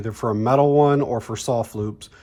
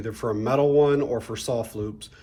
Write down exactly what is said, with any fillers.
either for a metal one or for soft loops.